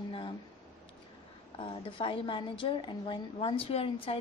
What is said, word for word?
uh, uh, the file manager, and when once we are inside